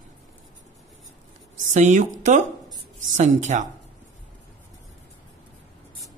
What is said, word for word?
संयुक्त संख्या।